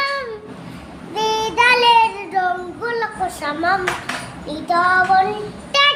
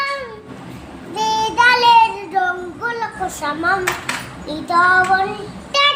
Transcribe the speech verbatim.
వేదాలేని రంగులకు సమం ఇదో